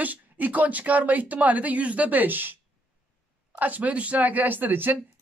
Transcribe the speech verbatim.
İkon çıkarma ihtimali de yüzde beş. Açmayı düşünen arkadaşlar için